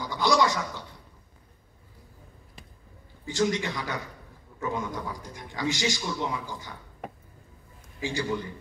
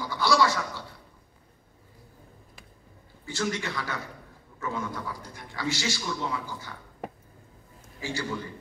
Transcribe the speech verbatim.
কথা, ভালোবাসার কথা, পিছন দিকে হাঁটার প্রবণতা বাড়তে থাকে। আমি শেষ করবো আমার কথা এইটা বলে,